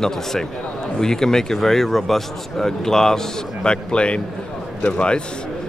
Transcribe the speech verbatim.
Not the same. You can make a very robust uh, glass backplane device,